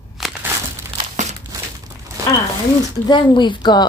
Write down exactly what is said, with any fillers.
And then we've got